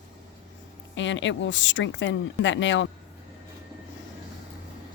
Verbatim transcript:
and it will strengthen that nail.